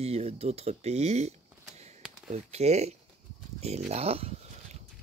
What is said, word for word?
d'autres pays. Ok. Et là,